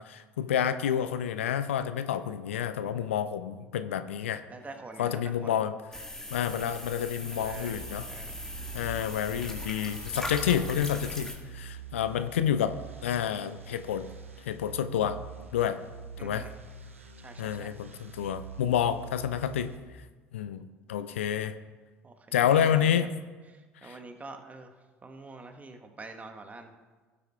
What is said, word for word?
คุณไปอาร์กิวกับคนอื่นนะเขาอาจจะไม่ตอบคุณอย่างเงี้ยแต่ว่ามุมมองผมเป็นแบบนี้ไงแล้วแต่คนเขาจะมีมุมมองมามันมันจะมีมุมมองอื่นเนาะอ่า very ดี subjective ไม่ใช่ subjective อ่ามันขึ้นอยู่กับอ่าเหตุผลเหตุผลส่วนตัวด้วยถูกไหมใช่ใช่เหตุผลส่วนตัวมุมมองทัศนคติอืมโอเคแจ๋วเลยวันนี้แล้ววันนี้ก็เออก็ง่วงแล้วพี่ผมไปนอนก่อนแล้ว